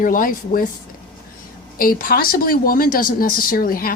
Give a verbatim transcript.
your life with a possibly woman, doesn't necessarily have